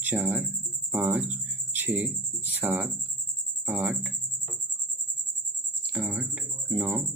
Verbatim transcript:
चार, पाँच, छः, सात, आठ, आठ, नौ,